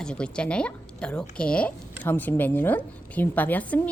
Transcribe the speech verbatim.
가지고 있잖아요. 이렇게 점심 메뉴는 비빔밥이었습니다.